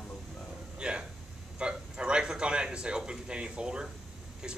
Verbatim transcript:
Yeah. If I, if I right click on it and just say open containing folder,